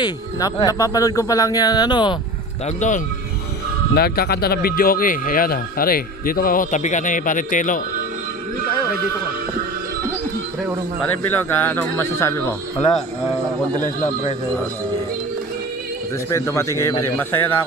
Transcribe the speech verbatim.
Nap napapanood ko pa lang yan, ano, tawag doon. Nagkakanta ng video okay. Ayan ah, pare. Dito ka, oh, tabi ka ni Pare Telo. Dito tayo. Ay, dito ka. Pre, urong na. Pare Bilog, ah, anong masasabi mo? Wala, uh, condolence lang pre. Oh, sige. Respeto, dumating kayo. Masaya na ako.